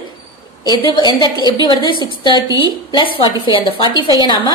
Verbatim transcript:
எது எந்த எப்படி வருது six thirty plus forty-five. அந்த forty-five நாம